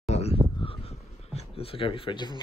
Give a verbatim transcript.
This will get me for a different